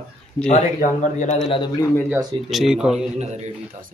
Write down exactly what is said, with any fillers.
हर एक जानवर दी अलग अलग वीडियो मिल जासी। ठीक हो।